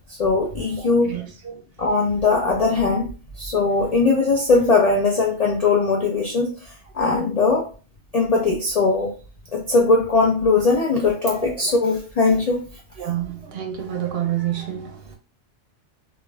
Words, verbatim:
So E Q, on the other hand, so individual self-awareness and control motivations and uh, empathy. So it's a good conclusion and good topic. So thank you. Yeah, thank you for the conversation.